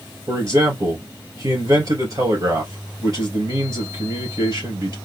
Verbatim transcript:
For example, he invented the telegraph, which is the means of communication between